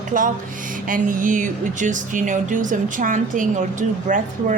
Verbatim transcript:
o'clock and you just, you know, do some chanting or do breath work